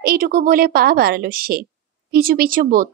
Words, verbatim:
এইটুকু বলে পা বাড়ালো সে। পিছু পিছু বোধ